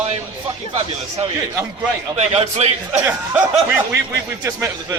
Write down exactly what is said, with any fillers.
I'm fucking fabulous. How are you? Good. I'm great. I'm there you go, Bleep. we, we, we, we've just met for the first